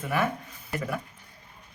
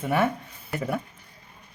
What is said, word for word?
పెడుతున్నా